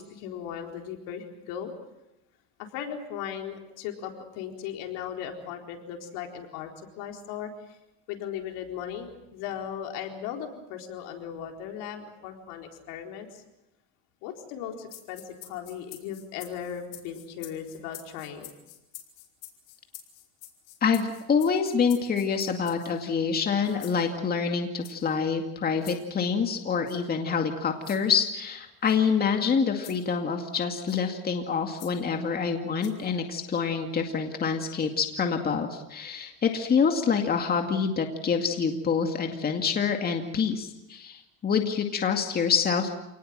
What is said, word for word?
became a while the deeper you go. A friend of mine took up a painting and now the apartment looks like an art supply store with unlimited money. Though I'd build a personal underwater lab for fun experiments. What's the most expensive hobby you've ever been curious about trying? I've always been curious about aviation, like learning to fly private planes or even helicopters. I imagine the freedom of just lifting off whenever I want and exploring different landscapes from above. It feels like a hobby that gives you both adventure and peace. Would you trust yourself